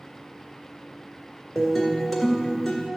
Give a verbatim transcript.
(no speech)